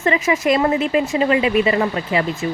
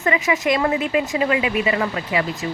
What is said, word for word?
സുരക്ഷാ ക്ഷേമനിധി പെൻഷനുകളുടെ വിതരണം പ്രഖ്യാപിച്ചു.